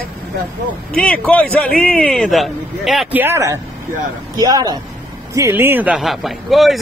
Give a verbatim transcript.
Que coisa linda! É a Kiara? Kiara. Kiara. Que linda, rapaz. Coisa